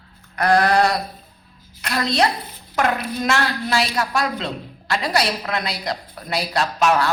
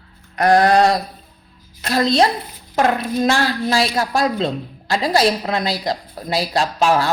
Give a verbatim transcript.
uh, kalian pernah naik kapal belum? Ada nggak yang pernah naik naik kapal